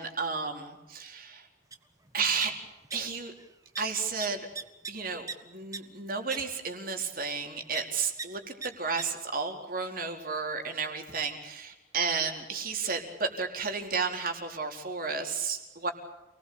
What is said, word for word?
um, he I said, you know, "N nobody's in this thing. It's look at the grass, it's all grown over and everything." And he said, "But they're cutting down half of our forests. Why